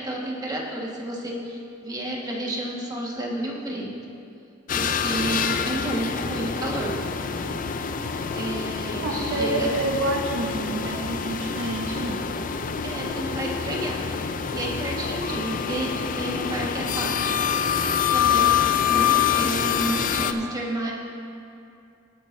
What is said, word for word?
então temperatura, se você vier para a região de São José do Rio Preto, esse é muito calor. É, não vai esfriar. E aí, pertinho tem um parque aquático.